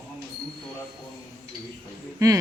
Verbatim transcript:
હમ